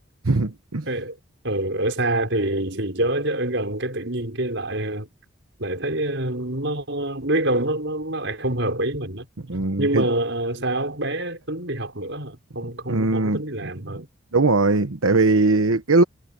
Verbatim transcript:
Ê, ừ, ở xa thì thì chớ, chứ ở gần cái tự nhiên cái lại lại thấy ờ, nó biết đâu nó, nó nó lại không hợp ý mình đó. Ừm, Nhưng thì mà ờ, sao bé tính đi học nữa hả? Không không không ừm, tính đi làm hả? đúng rồi, tại vì cái lúc